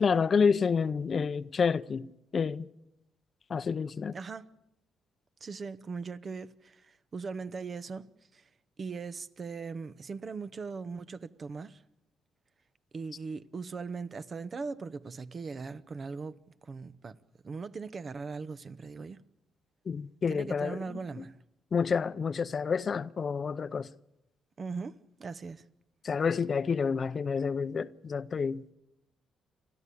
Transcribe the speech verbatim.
Claro, acá le dicen eh, Cherky. Eh, así le dicen acá. Ajá. Sí, sí, como el jerky beef. Usualmente hay eso. Y este, siempre hay mucho, mucho que tomar. Y, y usualmente, hasta de entrada, porque pues hay que llegar con algo, con, uno tiene que agarrar algo siempre, digo yo. Tiene que tener algo en la mano. ¿Mucha, mucha cerveza o otra cosa? Uh-huh, así es. Cerveza y tequila, me imagino. Ya estoy...